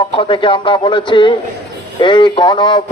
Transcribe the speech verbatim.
পক্ষ থেকে আমরা বলেছি এই গণ